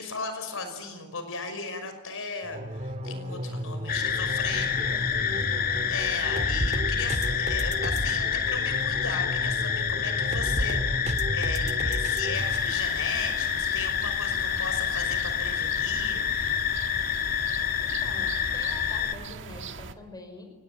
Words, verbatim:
Ele falava sozinho, bobear, ele era até... tem um outro nome, esquizofrênico. É, e eu queria, é, assim, até pra eu me cuidar, eu queria saber como é que você, é, se é genético, se tem alguma coisa que eu possa fazer para prevenir. Então, tem a parte da genética também,